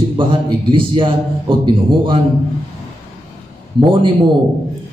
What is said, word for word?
simbahan, iglesia o pinuhuan, mo ni mo